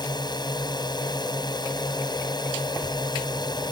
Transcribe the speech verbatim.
(no speech)